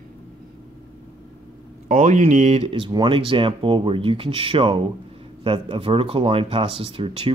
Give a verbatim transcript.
All you need is one example where you can show that a vertical line passes through two